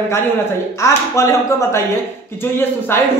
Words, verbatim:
जानकारी होना चाहिए। आप पहले हमको बताइए कि जो ये सुसाइड